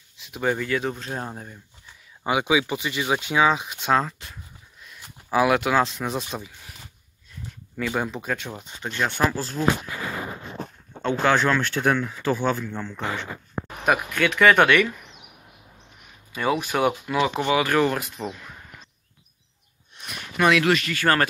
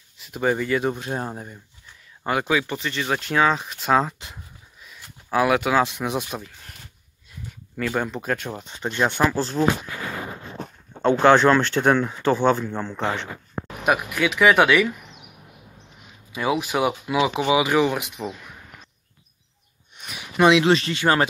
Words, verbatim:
Jestli to bude vidět dobře, já nevím. Mám takový pocit, že začíná chcát, ale to nás nezastaví. My budeme pokračovat. Takže já sám ozvu a ukážu vám ještě ten, to hlavní vám ukážu. Tak, krytka je tady. Jo, už se nalakovala druhou vrstvou. No a nejdůležitější máme